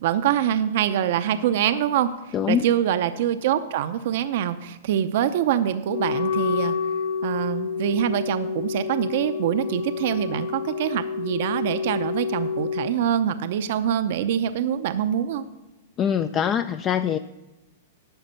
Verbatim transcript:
Vẫn có hai hay gọi là hai phương án, đúng hông? Rồi Đúng. chưa, gọi là, chưa chốt trọn cái phương án nào. Thì với cái quan điểm của bạn thì, ờ, ờ, vì hai vợ chồng cũng sẽ có những cái buổi nói chuyện tiếp theo thì bạn có cái kế hoạch gì đó để trao đổi với chồng cụ thể hơn hoặc là đi sâu hơn để đi theo cái hướng bạn mong muốn hông? Ừm, có, thật ra thì